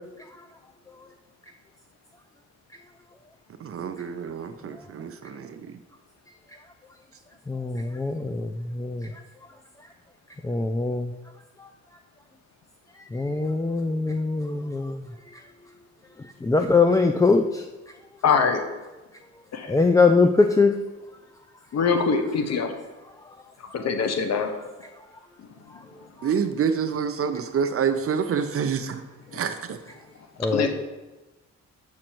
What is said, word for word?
I'm hungry. I want to finish on it. Mhm, mhm, mhm. You got that link, coach? All right, And he got a new picture? real quick, P T R. I'll take that shit down. These bitches look so disgusting. I feel for the say this. Uh,